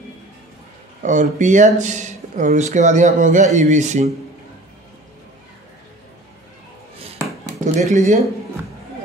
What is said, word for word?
और पीएच, और उसके बाद यहाँ पर हो गया ईवीसी। तो देख लीजिए